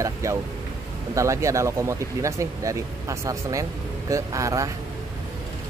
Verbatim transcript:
jarak jauh. Bentar lagi ada lokomotif dinas nih dari Pasar Senen ke arah